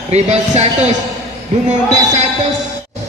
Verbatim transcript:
Rebound Santos. Bumomba Santos.